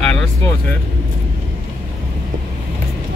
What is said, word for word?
આ રસ્તો છે